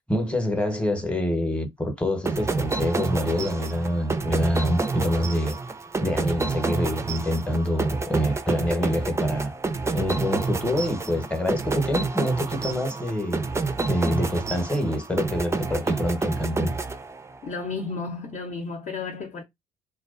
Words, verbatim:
Muchas gracias eh, por todos estos consejos, Mariela. Me da, me da un poquito más de, de ánimo seguir intentando eh, planear mi viaje para un, un futuro y pues te agradezco tu tiempo, no te quito más de, de, de tu estancia y espero que verte por aquí pronto en Cancún. Lo mismo, lo mismo. Espero verte por